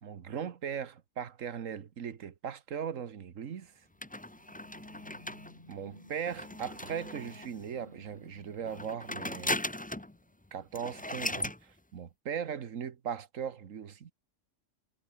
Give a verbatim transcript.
Mon grand-père paternel, il était pasteur dans une église. Mon père, après que je suis né, je, je devais avoir quatorze, quinze ans. Mon père est devenu pasteur lui aussi.